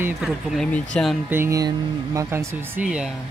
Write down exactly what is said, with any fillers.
Berhubung Emi Chan pengen makan sushi ya,